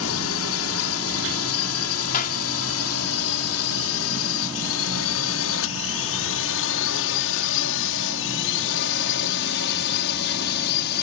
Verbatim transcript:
(no speech)